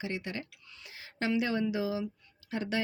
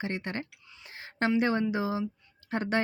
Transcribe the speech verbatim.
ಕರೀತಾರೆ. ನಮ್ಮದೇ ಒಂದು ಅರ್ಧ